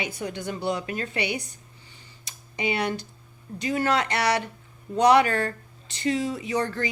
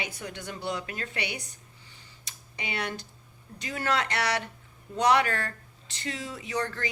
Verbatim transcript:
so it doesn't blow up in your face. And do not add water to your green